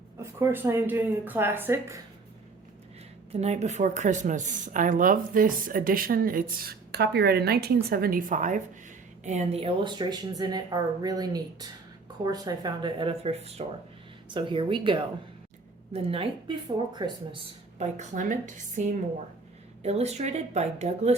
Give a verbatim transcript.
Of course, I am doing a classic, The Night Before Christmas. I love this edition. It's copyrighted nineteen seventy-five, and the illustrations in it are really neat. Of course, I found it at a thrift store. So here we go. The Night Before Christmas by Clement C. Moore. Illustrated by Douglas